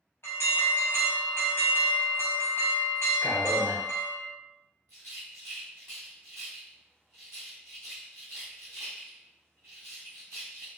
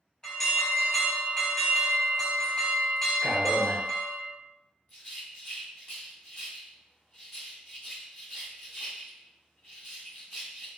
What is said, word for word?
Cabrona.